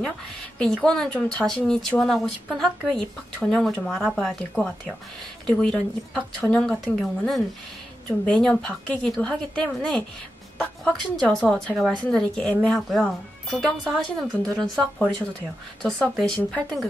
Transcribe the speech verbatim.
그러니까 이거는 좀 자신이 지원하고 싶은 학교의 입학 전형을 좀 알아봐야 될 것 같아요. 그리고 이런 입학 전형 같은 경우는 좀 매년 바뀌기도 하기 때문에 딱 확신지어서 제가 말씀드리기 애매하고요. 국영사 하시는 분들은 수학 버리셔도 돼요. 저 수학 내신 팔 등급